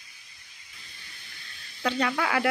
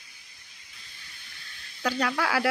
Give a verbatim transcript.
Ternyata ada